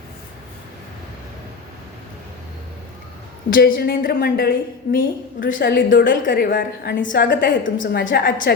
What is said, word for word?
जय जिनेंद्र मंडळी, मी वृषाली दोडल करेवार आणि स्वागत आहे तुमचं माझ्या आजच्या